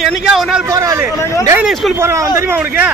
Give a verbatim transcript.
என்னைக்கா ஒரு நாள் போறாரு, டெய்லி ஸ்கூல் போறான் தெரியுமா உனக்கு?